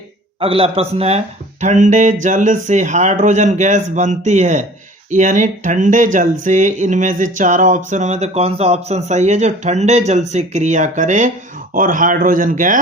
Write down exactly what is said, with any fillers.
अगला प्रश्न है, ठंडे जल से हाइड्रोजन गैस बनती है, यानी ठंडे जल से, इनमें से चारों ऑप्शनों में तो कौन सा ऑप्शन सही है? जो ठंडे जल से क्रिया करे और हाइड्रोजन गैस